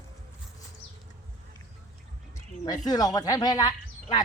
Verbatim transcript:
ไปซื้อหลอกมาแทนเพลละ